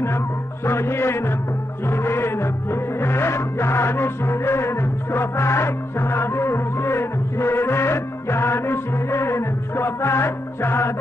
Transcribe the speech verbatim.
شاهینم شیرینم شیرین یعنی شیرینم شکافک شاهین شیرینم شیرین یعنی شیرینم شکافک شاهین